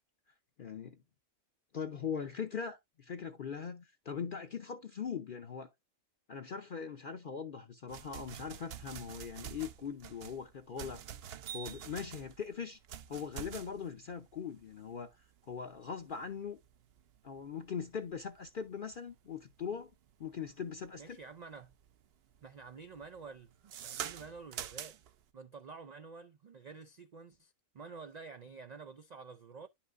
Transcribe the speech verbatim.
يعني طيب هو الفكرة الفكرة كلها، طب انت اكيد حاطه في لوب يعني. هو انا مش عارف مش عارف اوضح بصراحة، او مش عارف افهم هو يعني ايه كود وهو كده طالع. هو ب- ماشي هي بتقفش، هو غالبا برضه مش بسبب كود يعني، هو هو غصب عنه. او ممكن ستيب سابقة ستيب مثلا وفي الطلوع، ممكن ستيب سابقة ماشي ستيب. يا عم، انا ما احنا عاملينه مانوال، عاملينه مانوال وشغال. بنطلعه مانوال من غير السيكونس. مانوال ده يعني ايه؟ يعني انا بدوس على زرار